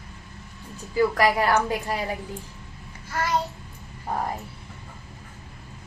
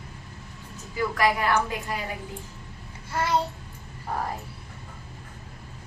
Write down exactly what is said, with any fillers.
पिऊ काय काय आंबे खायला लागली. हाय हाय